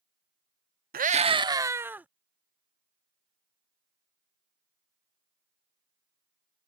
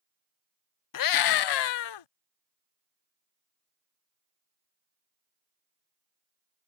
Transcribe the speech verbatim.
(no speech)